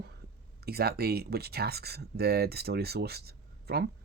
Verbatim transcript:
exactly which casks the distillery sourced from.